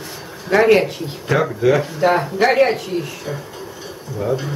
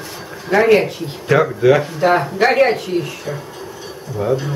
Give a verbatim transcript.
Горячий. Так, да? Да, горячий еще. Ладно.